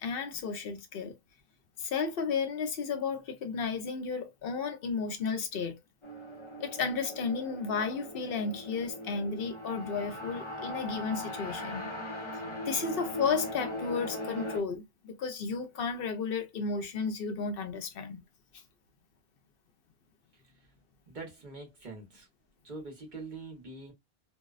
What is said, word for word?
and social skill. Self awareness is about recognizing your own emotional state. It's understanding why you feel anxious, angry, or joyful in a given situation. This is the first step towards control because you can't regulate emotions you don't understand. That makes sense. So basically, being